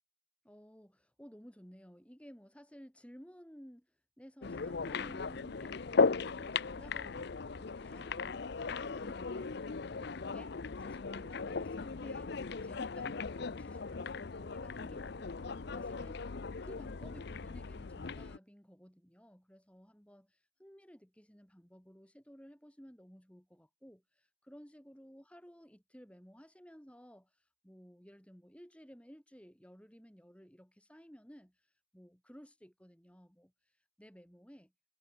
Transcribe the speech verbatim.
어. 어 너무 좋네요. 이게 뭐 사실 질문에서 어 대답을 하는 게 그 방법이 그분에게는 정답인 거거든요. 그래서 한번 흥미를 느끼시는 방법으로 시도를 해 보시면 너무 좋을 것 같고 그런 식으로 하루 이틀 메모하시면서 뭐 예를 들면 뭐 일 주일이면 일 주일, 열흘이면 열흘 이렇게 쌓이면은 뭐 그럴 수도 있거든요. 뭐 내 메모에